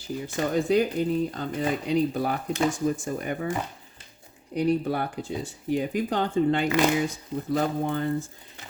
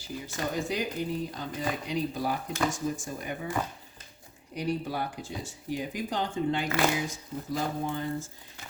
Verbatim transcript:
here. So is there any um like any blockages whatsoever? Any blockages? Yeah, if you've gone through nightmares with loved ones,